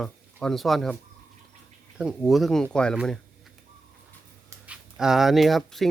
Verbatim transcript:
คอนซ้อนครับทั้งอูทั้งก้อยแล้วมั้งเนี่ยอ่านี่ครับสิ่ง